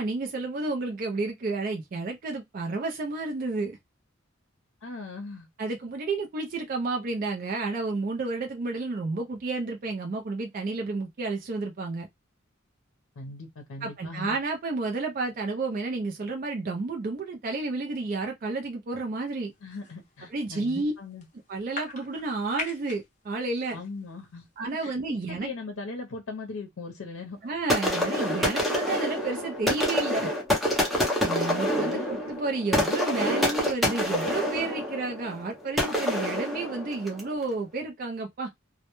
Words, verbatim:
நீங்க சொல்லும்போது உங்களுக்கு அப்படி இருக்கு. ஆனா எனக்கு அது பரவசமா இருந்தது. ஆ. அதுக்கு முன்னாடி நீ குளிச்சிருக்கம்மா அப்டின்னாங்க. ஆனா ஒரு மூன்று வருடத்துக்கு முன்னாடிலாம் நான் ரொம்ப குட்டியா இருந்திருப்பேன். எங்க அம்மா கொண்டு போய் தண்ணீல இப்டி முக்கி அழைச்சிட்டு வந்திருப்பாங்க. கண்டிப்பா, அப்ப கண்டிப்பா. நானா போய் முதல்ல பார்த்த அனுபவம் ஏன்னா நீங்க சொல்ற மாரி டம்பு டும்முன்னு தலையில விழுகுது. யாரோ கல்ல தூக்கி போடுற மாதிரி. அப்படியே கண்டிப்பாங்க. ஜில்லுன்னு பல்லெல்லாம் குடு குடுன்னு ஆடுது காலையில. ஆமா. ஆனா வந்து மின்மினிய எனக்கு நம்ம தலையில போட்ட மாதிரி இருக்கும் ஒரு சில நேரம். ஆ எனக்கு வந்து அதெல்லாம் பெருசா தெரியவே இல்ல. இங்க வந்து கொட்டு பாரு எவ்ளோ மேலருந்து வருது. எவ்ளோ பேர் நிக்கிறாங்க. ஆர்ப்பரிச்சுட்டு அந்த இடமே வந்து எவ்ளோ பேர் இருக்காங்கப்பா!